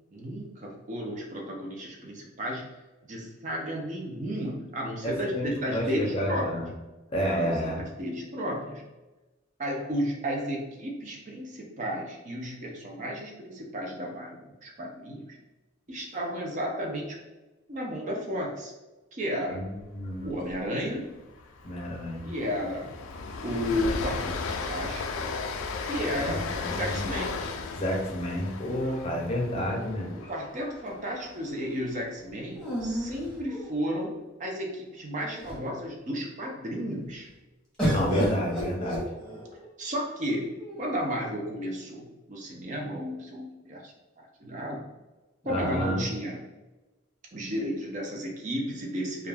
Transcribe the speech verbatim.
Nunca foram os protagonistas principais de saga nenhuma, a não ser das, de- das Ficções deles ficcionais, próprias. né? É, A não ser é, das deles próprias. A- os- as equipes principais e os personagens principais da Marvel nos quadrinhos estavam exatamente na mão da Fox, que é. era o Hum, Homem-Aranha, Homem-Aranha. que era o Quarteto Fantástico, que era os X-Men. Os X-Men, pô, cara, é verdade, O né? Quarteto Fantástico e os e os X-Men sempre foram as equipes mais famosas dos quadrinhos. Não, verdade, verdade. Só que, quando a Marvel começou no cinema, o seu universo compartilhado, como ela não Aham. tinha os direitos dessas equipes e desse